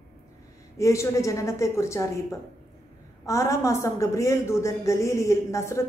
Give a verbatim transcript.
യേശുവിന്റെ ജനനത്തെക്കുറിച്ച് അറിയിപ്പ്. ആറാം മാസം ഗബ്രിയേൽ ദൂതൻ ഗലീലിയിൽ നസറത്ത്